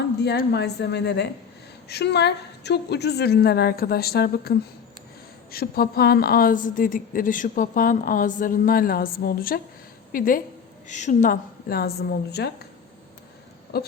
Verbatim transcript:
diğer malzemelere. Şunlar çok ucuz ürünler arkadaşlar. Bakın şu papağan ağzı dedikleri şu papağan ağızlarından lazım olacak. Bir de şundan lazım olacak. Ops.